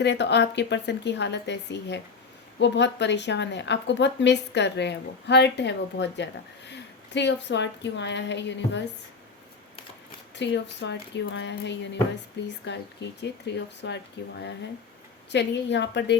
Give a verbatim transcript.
रहे तो आपके पर्सन की हालत ऐसी है, वो बहुत परेशान है, आपको बहुत मिस कर रहे हैं, वो हर्ट है वो बहुत ज़्यादा। थ्री ऑफ स्वॉर्ड क्यों आया है यूनिवर्स? थ्री ऑफ स्वॉर्ड क्यों आया है यूनिवर्स? प्लीज़ गाइड कीजिए। थ्री ऑफ स्वॉर्ड क्यों आया है? चलिए यहाँ पर देख